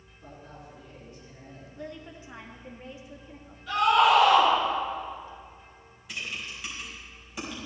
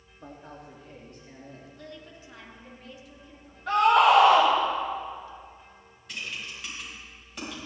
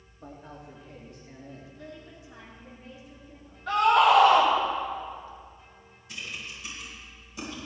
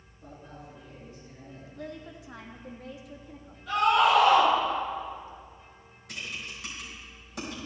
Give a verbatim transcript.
Well, Alfred Hayes and me. Lily put time had been raised to a pinnacle. Oh!